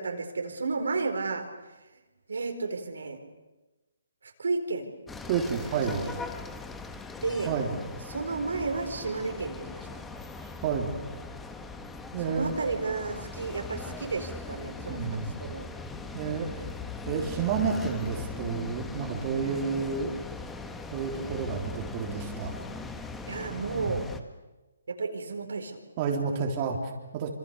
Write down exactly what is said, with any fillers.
たんですけど、その前はえー、っとですね福井県福井県はいはい、その前は島根県はい、えー、そのあたりがやっぱり好きでした。えー、えー、島根県ですとなんかどういうどういうところが出てくるんですか？もうやっぱり出雲大社。あ、出雲大社。あ、私